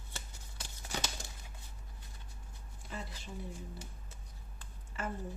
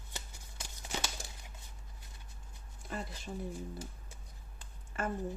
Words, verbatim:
Allez, j'en ai une. Amour.